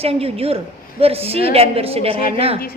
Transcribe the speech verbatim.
yang jujur, bersih dan bersederhana.